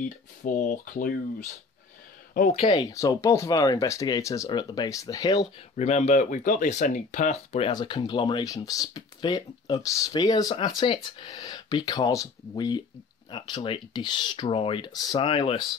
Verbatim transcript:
need four clues. Okay, so both of our investigators are at the base of the hill. Remember, we've got the ascending path, but it has a conglomeration of, sphe of spheres at it because we actually destroyed Silas.